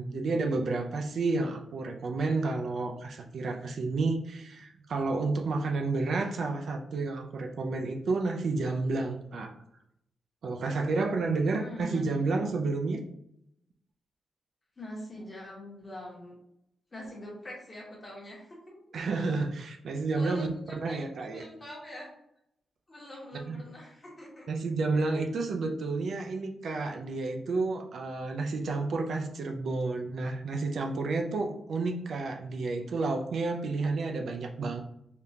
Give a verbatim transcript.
Jadi ada beberapa sih yang aku rekomen kalau Kak Shakira ke sini. Kalau untuk makanan berat, salah satu yang aku rekomen itu nasi jamblang, Kak. Kalau Kak Shakira pernah dengar nasi Hmm, jamblang sebelumnya? nasi jamblang. Nasi geprek sih aku taunya. Nasi jamblang Waduh, belum pernah Kakak ya, Kak ya? belum tahu ya? Belum, belum pernah. Nasi jamblang itu sebetulnya ini Kak, dia itu eh, nasi campur khas Cirebon. Nah, nasi campurnya tuh unik Kak. Dia itu lauknya pilihannya ada banyak banget.